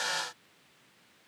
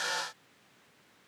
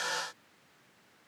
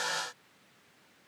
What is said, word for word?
(no speech)